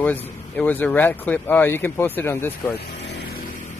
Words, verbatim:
It was, it was a rat clip. Oh, you can post it on Discord.